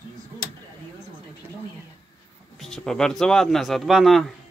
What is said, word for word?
Przyczepa bardzo ładna, zadbana.